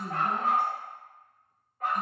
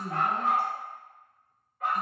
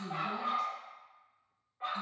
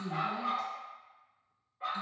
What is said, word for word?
Mhm.